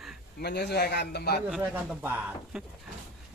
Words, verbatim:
menyesuaikan tempat menyesuaikan tempat